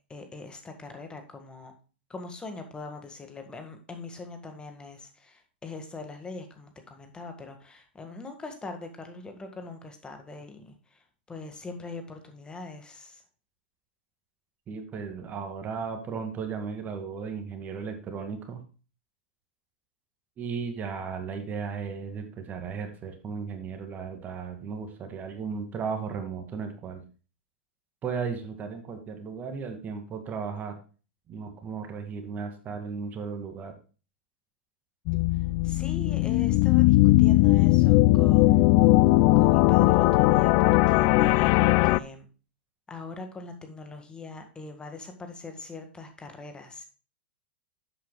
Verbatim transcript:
eh, esta carrera como, como sueño, podamos decirle. En, en mi sueño también es, es esto de las leyes, como te comentaba, pero em, nunca es tarde, Carlos. Yo creo que nunca es tarde y pues siempre hay oportunidades. Y pues ahora pronto ya me graduó de ingeniero electrónico y ya la idea es empezar a ejercer como ingeniero. La verdad, me gustaría algún trabajo remoto en el cual pueda disfrutar en cualquier lugar y al tiempo trabajar, no como regirme a estar en un solo lugar. Sí, eh, estaba discutiendo eso con, con mi padre el otro día porque me dijo que ahora con la tecnología eh, va a desaparecer ciertas carreras